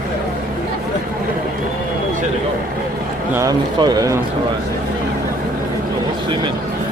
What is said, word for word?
No, I'm photo. Right. So what's zoom in?